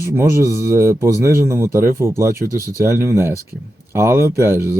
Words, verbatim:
може по зниженому тарифу оплачувати соціальні внески. Але, опять же,